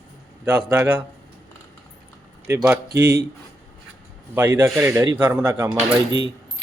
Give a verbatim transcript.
ਦੱਸਦਾ ਗਾ। ਤੇ ਬਾਕੀ ਬਾਈ ਦਾ ਘਰੇ ਡੈਰੀ ਫਾਰਮ ਦਾ ਕੰਮ ਆ ਬਾਈ ਜੀ।